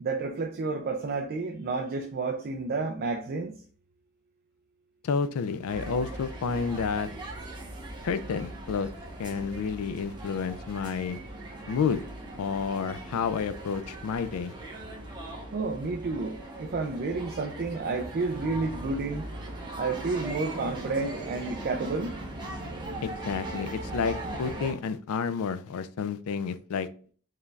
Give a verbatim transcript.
that reflects your personality, not just what's in the magazines. Totally. I also find that certain clothes can really influence my mood or how I approach my day. Oh, me too. If I'm wearing something I feel really good in, I feel more confident and capable. Exactly. It's like putting an armor or something. It's like